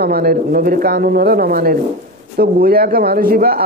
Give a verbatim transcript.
নামানের নবীর কানুন ওরা নামানের তো গোয়া কে মানুষই বা